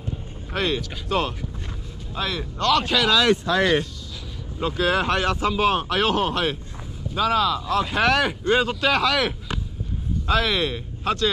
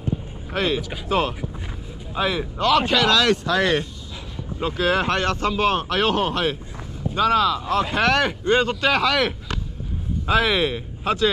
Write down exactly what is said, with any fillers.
はいそうはいオッケーナイスはいろくはいあさんぼんあよんほんはいななオッケー上取ってはいはいはち